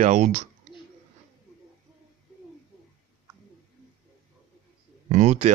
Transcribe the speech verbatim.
يعود. نوت